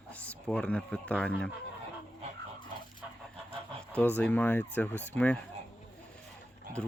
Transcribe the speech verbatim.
спорне питання. Хто займається гусьми,